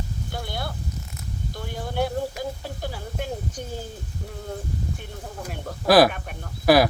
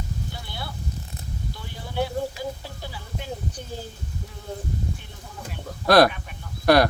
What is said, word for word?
เจ้าเลี้ยวตัวเดียวเนี่ยเป็นเป็นตัวนั้นเป็นสี่หนึ่งสี่หนึ่งหกแมนบ่เออกลับกันเนาะเออ